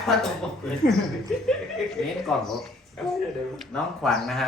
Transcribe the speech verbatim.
เน้นก่อนผมน้องขวัญนะฮะ